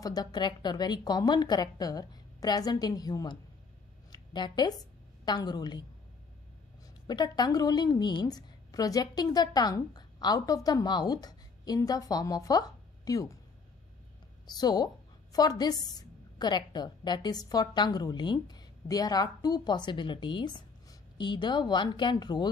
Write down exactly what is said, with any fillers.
the character, very common character present in human, that is tongue rolling. But a tongue rolling means projecting the tongue out of the mouth in the form of a tube. So for this character, that is for tongue rolling, there are two possibilities. Either one can roll